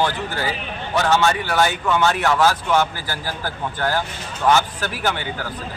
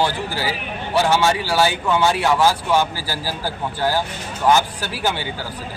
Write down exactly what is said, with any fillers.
मौजूद रहे और हमारी लड़ाई को, हमारी आवाज़ को आपने जन जन तक पहुंचाया, तो आप सभी का मेरी तरफ से